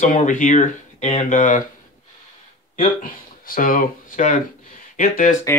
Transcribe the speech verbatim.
somewhere over here, and uh, yep. So, just gotta get this and